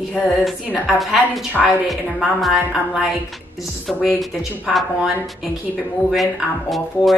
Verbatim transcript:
because, you know, I've had to try it, and in my mind, I'm like, it's just a wig that you pop on and keep it moving. I'm all for it.